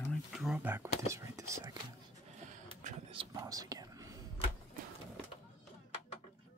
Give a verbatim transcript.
The only drawback with this right this second is try this mouse again.